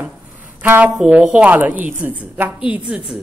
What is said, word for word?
它活化了抑制子，让抑制子